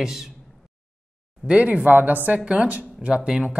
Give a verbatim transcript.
Derivada secante, já tem no